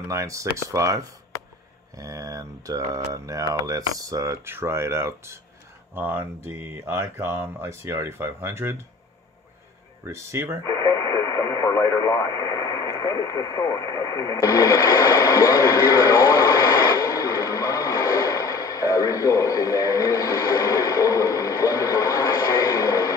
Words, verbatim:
nine six five, and uh, now let's uh, try it out on the ICOM I C R D five hundred receiver. Defense system for later life. That is the source of human uh, resource in their immune system.